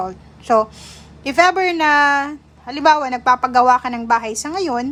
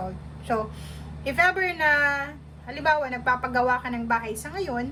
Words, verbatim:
So, if ever na, halimbawa, nagpapagawa ka ng bahay sa ngayon,